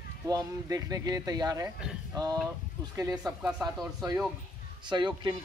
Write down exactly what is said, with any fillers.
वो हम देखने के लिए तैयार है। आ, उसके लिए सबका साथ और सहयोग सहयोग टीम